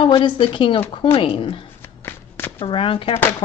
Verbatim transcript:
What is the King of Coin around Capricorn?